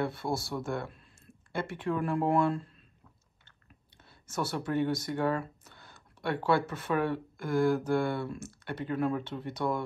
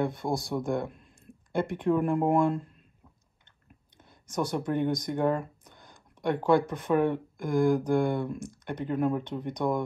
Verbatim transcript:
I have also the Epicure number one. It's also a pretty good cigar. I quite prefer uh, the Epicure number two Vitola